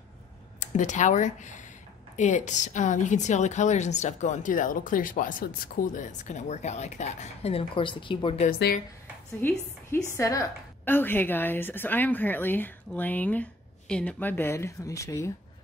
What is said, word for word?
the tower, it um, you can see all the colors and stuff going through that little clear spot. So it's cool that it's gonna work out like that. And then of course the keyboard goes there. So he's he's set up. Okay guys, so I am currently laying in my bed. Let me show you.